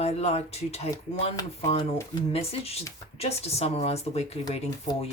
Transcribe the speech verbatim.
I'd like to take one final message just to summarize the weekly reading for you.